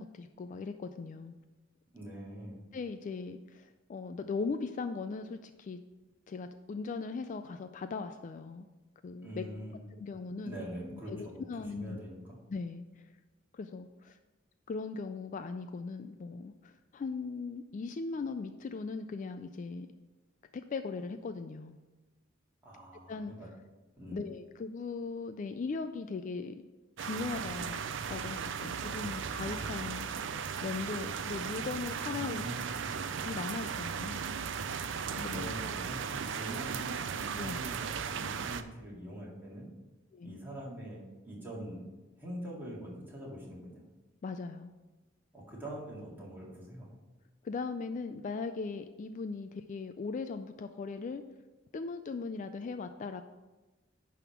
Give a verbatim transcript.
것도 있고 막 이랬거든요. 네. 근데 이제 어 너 너무 비싼 거는 솔직히 제가 운전을 해서 가서 받아왔어요. 그 맥주 같은 음. 경우는 네네. 그렇죠. 백오십만 조심해야 원 되니까. 네. 그래서 그런 경우가 아니고는 뭐 한 이십만 원 밑으로는 그냥 이제 그 택배 거래를 했거든요. 아 일단 그러니까 네 음. 그분의 이력이 되게 중요하다라고 생각해요. 그분이 가입한 연도 그 물건을 팔아온 이 남아 있잖아요. 그래서 그러면은 보통은 네. 그 비즈니스를 이용할 때는 이 네. 사람의 이전 행적을 먼저 찾아보시는군요. 맞아요. 어 그다음에는 어떤 걸 보세요? 그다음에는 만약에 이분이 되게 오래전부터 거래를 뜨문뜨문이라도 해 왔다라